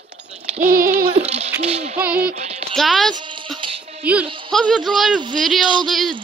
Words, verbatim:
Guys, you hope you enjoyed the video.